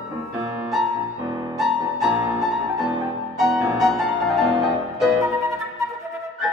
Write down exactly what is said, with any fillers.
(no speech)